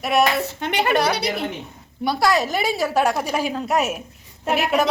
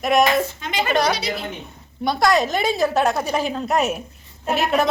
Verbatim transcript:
तर मग काय लय डेंजर तडाखा तिला हे काय आहे. तर इकडं